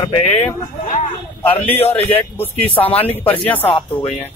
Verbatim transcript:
पे अर्ली और रिजेक्ट उसकी सामान्य की पर्चियां समाप्त हो गई हैं।